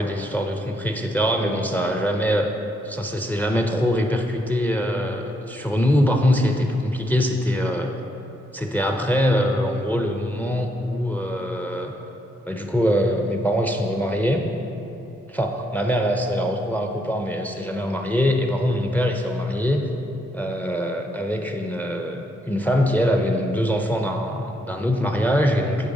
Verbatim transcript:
Des histoires de tromperie et cetera, mais bon, ça a jamais, ça ça s'est jamais trop répercuté, heu, sur nous. Par contre, ce qui a été plus compliqué, c'était, heu, c'était après, heu, en gros, le moment où, heu, bah, du coup, heu, mes parents, ils se sont remariés. Enfin, ma mère, elle, s'est elle a retrouvé un copain, mais elle s'est jamais remariée. Et par contre, mon père, il s'est remarié euh, avec une, euh, une femme qui, elle, avait donc deux enfants d'un d'un autre mariage. Et donc,